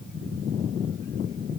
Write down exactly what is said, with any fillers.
(no speech)